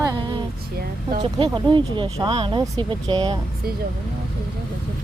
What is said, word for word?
哎，我就可以和东西就上，那个谁不接？谁叫我？